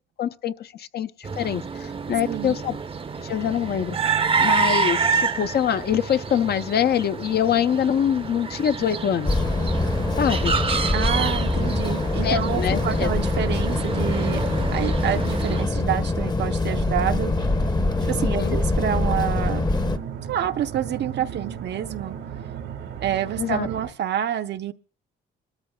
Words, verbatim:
quanto tempo a gente tem de diferença. Na época eu Sim. sabia, hoje eu já não lembro. Mas, tipo, sei lá, ele foi ficando mais velho e eu ainda não não tinha dezoito anos, sabe. Ah, entendi. É, Então né, ficou aquela é. diferença de a a diferença de idade também pode ter ajudado, tipo assim, às vezes pra uma sei lá, para as coisas irem pra frente mesmo. Eh, você estava Exato. numa fase ali